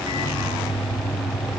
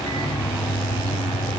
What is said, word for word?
(no speech)